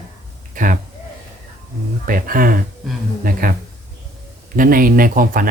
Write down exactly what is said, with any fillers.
ครับแปดห้านะครับแล้วในในความฝัน